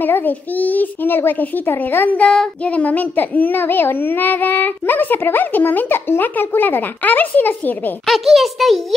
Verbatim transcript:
de Fizz en el huequecito redondo. Yo de momento no veo nada. Vamos a probar de momento la calculadora. A ver si nos sirve. Aquí estoy yo.